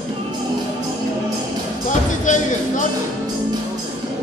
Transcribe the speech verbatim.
Start it, start it.